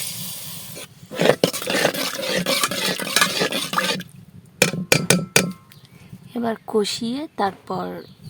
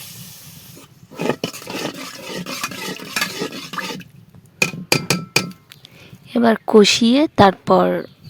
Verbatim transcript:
এবার কষিয়ে তারপর